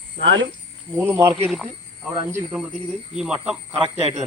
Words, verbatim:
നാലും മൂന്നും മാർക്ക് ചെയ്തിട്ട് അവിടെ അഞ്ച് കിട്ടുമ്പോഴത്തേക്ക് ഇത് ഈ മട്ടം കറക്റ്റ് ആയിട്ട്